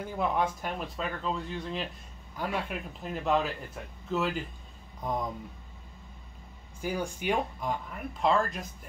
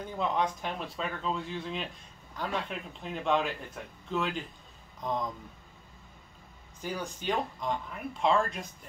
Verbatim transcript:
About O S ten when Spyderco was using it, I'm not going to complain about it. It's a good um, stainless steel, uh, on par, just